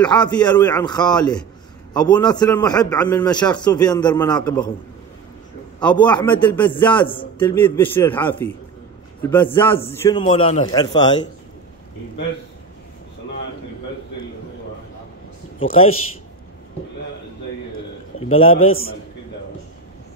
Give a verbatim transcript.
الحافي يروي عن خاله أبو نصر المحب عن من مشايخ صوفي ينظر مناقبهم. أبو أحمد البزاز تلميذ بشر الحافي. البزاز شنو مولانا الحرفة هاي؟ البز صناعة البز اللي هو القش؟ لا زي الملابس؟